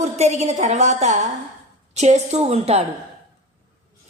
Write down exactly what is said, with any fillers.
గుర్తెరిగిన తర్వాత చేస్తూ ఉంటాడు.